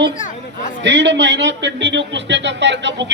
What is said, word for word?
दीड महिना कंटिन्यू कुस्त्याच्या तारखा